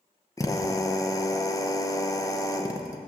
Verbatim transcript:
(no speech)